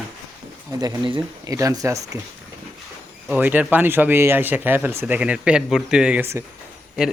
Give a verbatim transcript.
দেখেন এই যে এটা আনছে আজকে। ও এটার পানি সবই আইসা খেয়ে ফেলছে, দেখেন এর পেট ভর্তি হয়ে গেছে। এর